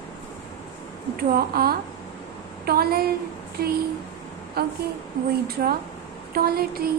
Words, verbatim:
draw a taller tree. Okay, we draw taller tree.